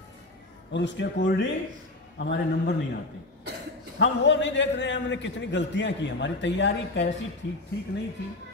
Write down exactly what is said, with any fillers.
और उसके अकॉर्डिंग हमारे नंबर नहीं आते। हम वो नहीं देख रहे हैं हमने कितनी गलतियां की, हमारी तैयारी कैसी ठीक ठीक नहीं थी।